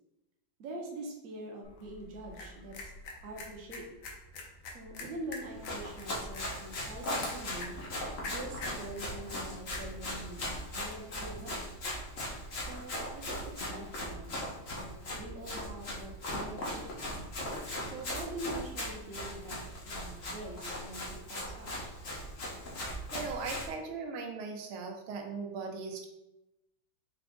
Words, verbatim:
There's this fear of being judged that's hard to shake. So even when I push myself to try something new, there's a version of myself that I don't know. So I think it's natural. We all have that fear. So how do you usually deal with that um, guilt when it comes up? You know, I try to remind myself that nobody is